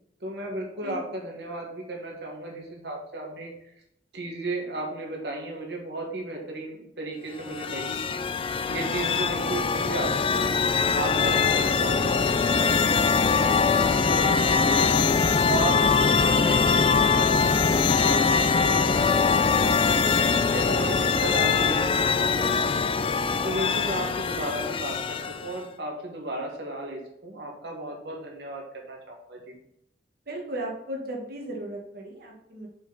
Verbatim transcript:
तो मैं बिल्कुल जी। आपका धन्यवाद भी करना चाहूँगा जिस हिसाब से आपने चीज़ें आपने बताई हैं मुझे बहुत ही बेहतरीन तरीके से मुझे लगी कि ये चीज़ तो बिल्कुल की जा सकती है। आप तरीके से बहुत और मुझे कहीं न कहीं ऐसा अगर आगे ऐसा कुछ होता है, तो बिल्कुल आपसे दोबारा भी बात कर सकूँ और आपसे दोबारा सलाह ले सकूँ। आपका बहुत-बहुत धन्यवाद करना चाहूँगा। जी। बिल्कुल, आपको जब भी ज़रूरत पड़ी आपकी मद